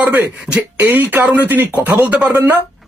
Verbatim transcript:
পারবে যে এই কারণে তিনি কথা বলতে পারবেন না?